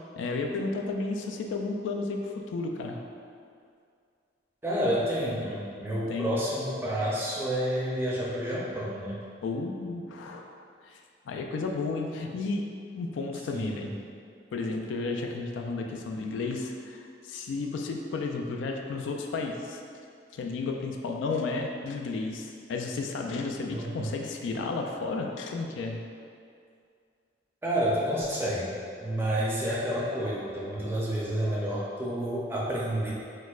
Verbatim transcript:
É, eu ia perguntar também se você tem algum planos aí pro futuro, cara. Cara, eu tenho. Meu Tem. próximo passo é viajar para o Japão, né? Uh, aí é coisa boa, hein? E um ponto também, velho. Por exemplo, já que a gente tá falando da questão do inglês, se você, por exemplo, viaja para os outros países, que a língua principal não é inglês, mas você sabendo, você meio que consegue se virar lá fora? Como que é? Cara, tu consegue, mas é aquela coisa. Muitas das vezes é melhor tu aprender